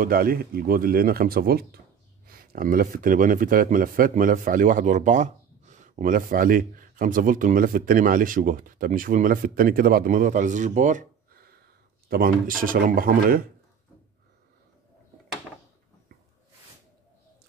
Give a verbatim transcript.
ده عليه الجهد اللي هنا خمسة فولت. على الملف التاني بقى هنا في ثلاث ملفات، ملف عليه واحد واربعة وملف عليه خمسة فولت، والملف التاني معلش جهد. طب نشوف الملف التاني كده بعد ما نضغط على زر الباور. طبعا الشاشه لمبه حمراء اهي،